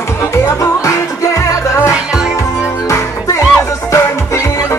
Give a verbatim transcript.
Ever we're together, there's a certain feeling